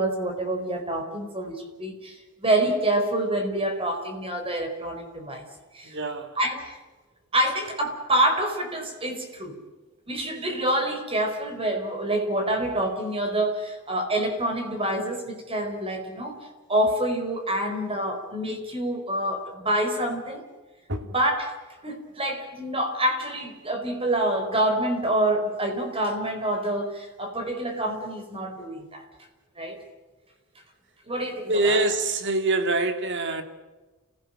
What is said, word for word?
Because whatever we are talking, so we should be very careful when we are talking near the electronic device. Yeah. And I think a part of it is it's true. We should be really careful when, like, what are we talking near the uh, electronic devices, which can, like, you know, offer you and uh, make you uh, buy something, but like, no, actually, uh, people are government, or uh, you know, government or the a particular company is not doing that, right? What do you think about it? Yes, you're right. Uh,